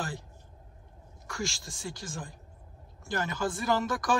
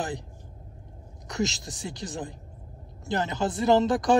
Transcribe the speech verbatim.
ay. Kıştı sekiz ay. Yani Haziran'da kar